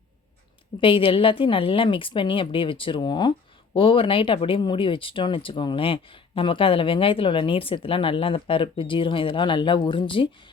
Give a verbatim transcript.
இப்போ இது எல்லாத்தையும் நல்லா மிக்ஸ் பண்ணி அப்படியே வச்சுருவோம். ஓவர் நைட் அப்படியே மூடி வச்சிட்டோன்னு வச்சுக்கோங்களேன், நமக்கு அதில் வெங்காயத்தில் உள்ள நீர் சத்துலாம் நல்லா அந்த பருப்பு ஜீரகம் இதெல்லாம் நல்லா உறிஞ்சி